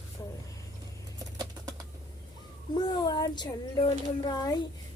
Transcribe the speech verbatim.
เมื่อวานฉันโดนทำร้าย